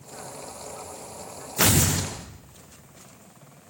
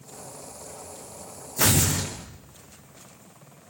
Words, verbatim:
(no speech)